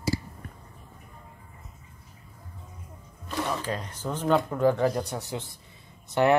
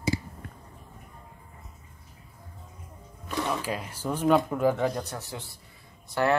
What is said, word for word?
Oke, suhu sembilan puluh dua derajat Celcius. Saya